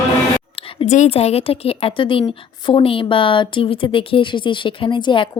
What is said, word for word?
যেই জায়গাটাকে এতদিন ফোনে বা টিভিতে দেখে এসেছি সেখানে যে এক